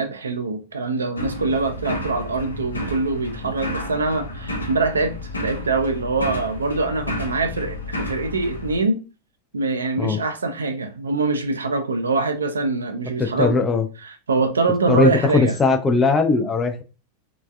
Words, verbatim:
حلو والكلام ده والناس كلها بقى بتلعب كورة على الأرض وكله بيتحرك، بس أنا امبارح تعبت تعبت أوي، اللي هو برضه أنا كان معايا فرق فرقتي اتنين يعني مش اه أحسن حاجة، هما مش بيتحركوا، اللي هو واحد مثلا مش بيتحرك فبتضطر اه فبضطر أفضل بتضطر انت رايح تاخد راجع. الساعة كلها ال- رايح